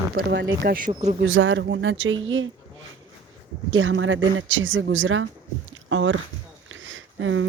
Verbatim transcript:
ऊपर वाले का शुक्रगुज़ार होना चाहिए कि हमारा दिन अच्छे से गुज़रा और